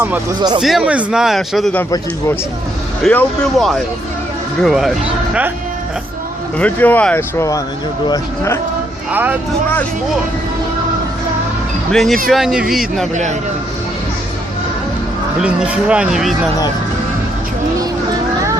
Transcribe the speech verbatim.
Все мы знаем, что ты там по кикбоксингу. Я убиваю. Убиваешь. А? Выпиваешь, Вован, а не убиваешь. А? А ты знаешь, вот. Блин, нифига не видно, блин. Блин, нифига не видно нафиг.